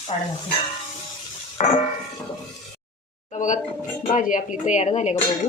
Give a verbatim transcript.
काढ घालते. तर बघा भाजी आपली तयार झाली का बघू.